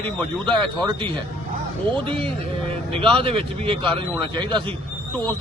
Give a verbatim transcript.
ਜਿਹੜੀ ਮੌਜੂਦਾ ਅਥਾਰਟੀ ਹੈ ਉਹਦੀ ਨਿਗਾਹ ਦੇ ਵਿੱਚ ਵੀ ਇਹ ਕਾਰਜ ਹੋਣਾ ਚਾਹੀਦਾ ਸੀ।